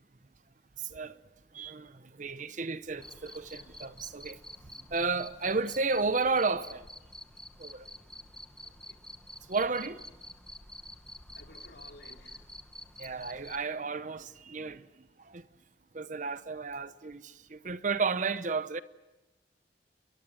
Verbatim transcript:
So, hmm, very shit itself. The question becomes okay. Uh, I would say overall offline. Overall. Okay. So what about you? I prefer online. Yeah, I, I almost knew it because the last time I asked you, you preferred online jobs, right?